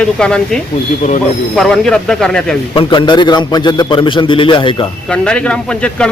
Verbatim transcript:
दुकानांची परवानगी रद्द करण्यात यावी. पण कंडारी ग्रामपंचायतने परमिशन दिलेली आहे का? कंडारी ग्रामपंचायत